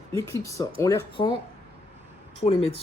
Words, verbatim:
L'éclipse, on les reprend pour les médecins.